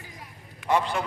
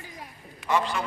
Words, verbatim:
आप सब